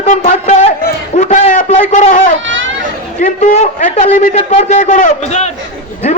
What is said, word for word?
থাকবে কোথায় অ্যাপ্লাই করা হয়, কিন্তু একটা লিমিটেড পর্যায়ে করো।